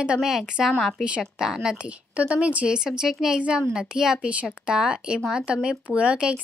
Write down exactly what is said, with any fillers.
તમે એક્ઝામ આપી શકતા નથી. તો તમે જે સબ્જેક્ટની એક્ઝામ નથી આપી શકતા એમાં તમે પૂરક એક્ઝામ